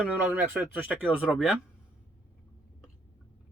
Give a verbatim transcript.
Następnym razem jak sobie coś takiego zrobię,